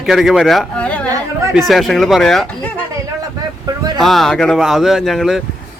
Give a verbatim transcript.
ഇടയ്ക്കിടയ്ക്ക് വരാ, വിശേഷങ്ങൾ പറയാ. ആ കട അത് ഞങ്ങള്